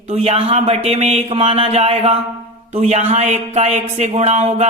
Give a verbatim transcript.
तो यहाँ बटे में एक माना जाएगा, तो यहाँ एक का एक से गुणा होगा